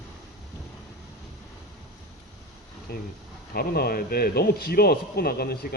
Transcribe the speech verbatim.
좀 다루 나와야 돼. 너무 길어 속고 나가는 시간.